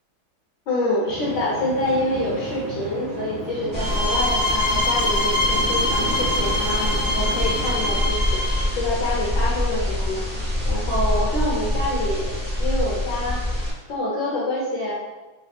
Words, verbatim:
嗯，是的，现在因为有视频，所以即使在国外的话，和家里人也可以经常视频啊，然后可以看到彼此，知道家里发生了什么嘛。然后我不知道你们家里，因为我家跟我哥的关系